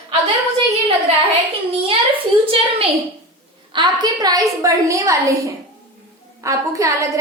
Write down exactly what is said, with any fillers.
अगर मुझे ये लग रहा है कि नियर फ्यूचर में आपके प्राइस बढ़ने वाले हैं, आपको क्या लग रहा है?